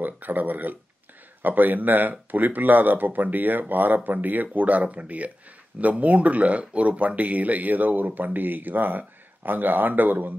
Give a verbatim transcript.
கடவர்கள். அப்ப என்ன, புளிப்பில்லாத அப்ப பண்டிகை, வார பண்டிகை, கூடார பண்டிகை, இந்த மூன்றுல ஒரு பண்டிகையில ஏதோ ஒரு பண்டிகைக்கு தான் அங்க ஆண்டவர் வந்து